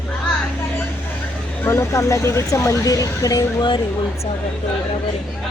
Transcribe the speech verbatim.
मनोकामना देवीचं मंदिर इकडे वर आहे, उंचावर डोंगरावर आहे.